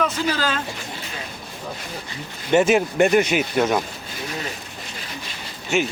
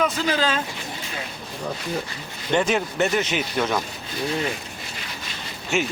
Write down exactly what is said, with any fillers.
Burası nere? Bedir, Bedir şehitli hocam. Öyle. Şey,